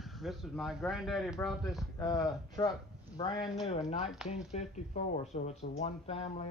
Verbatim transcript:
This is my granddaddy brought this uh, truck brand new in nineteen fifty-four, so it's a one family